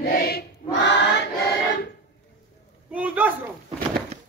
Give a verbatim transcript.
Vande Mataram. Pull this one.